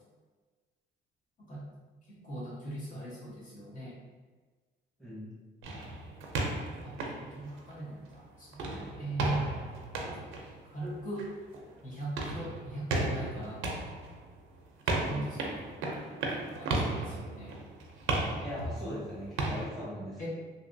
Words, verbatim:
なんか結構な距離数ありそうですよね。うん。あ、ここに書かれるんだ。そう。えー、軽くにひゃくキロ、にひゃくキロ台かなと。そうですよ。結構ありそうですよね。いや、そうですよね。結構ありそうなんですよ。え